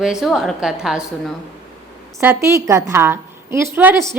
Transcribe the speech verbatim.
હવે શું કથા સુનો. સતી કથા. ઈશ્વર શ્રી